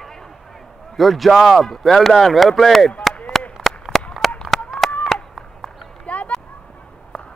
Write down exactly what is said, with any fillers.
Good job. Well done. Well played.